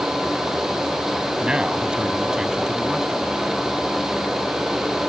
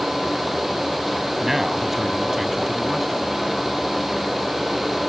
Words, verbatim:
Now turn your attention to the rest of it.